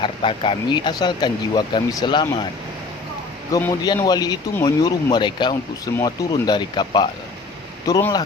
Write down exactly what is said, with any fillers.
harta kami asalkan jiwa kami selamat. Kemudian wali itu menyuruh mereka untuk semua turun dari kapal. Turunlah